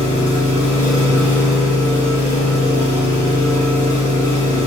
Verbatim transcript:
(no speech)